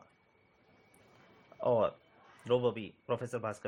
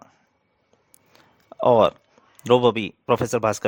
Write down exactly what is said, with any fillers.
और रो वो भी प्रोफेसर भास्कर